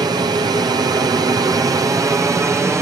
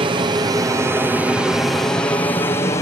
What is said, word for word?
(no speech)